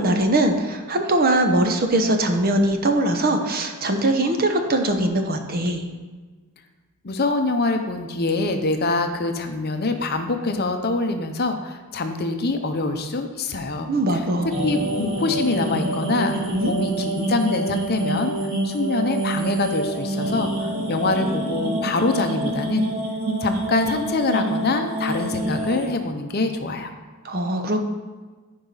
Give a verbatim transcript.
날에는 한동안 머릿속에서 장면이 떠올라서 잠들기 힘들었던 적이 있는 것 같아. 무서운 영화를 본 뒤에 뇌가 그 장면을 반복해서 떠올리면서 잠들기 어려울 수 있어요. 음, 맞아. 특히 공포심이 남아 있거나 몸이 긴장된 상태면 숙면에 방해가 될 수 있어서 영화를 보고 바로 자기보다는 잠깐 산책을 하거나 다른 생각을 해보는 게 좋아요. 어, 그렇